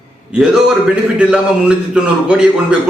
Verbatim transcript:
ஏதோ ஒரு பெனிஃபிட் இல்லாம முன்னூத்தி தொண்ணூறு கோடியை கொண்டு போய்